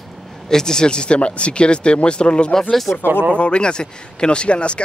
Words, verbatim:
Este es el sistema. Si quieres te muestro los baffles. Por favor, por favor, por favor, vénganse, que nos sigan las cámaras.